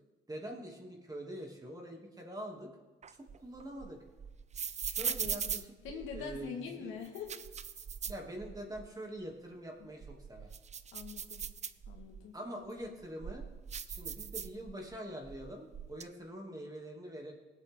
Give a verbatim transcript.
Dedem de şimdi köyde yaşıyor. Orayı bir kere aldık. Çok kullanamadık. Şöyle yaklaşık... Senin deden e, zengin mi? Ya benim dedem şöyle yatırım yapmayı çok sever. Anladım. Anladım. Ama o yatırımı, şimdi biz de bir yılbaşı ayarlayalım. O yatırımın meyvelerini verip